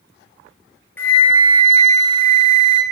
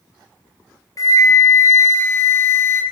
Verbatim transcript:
(no speech)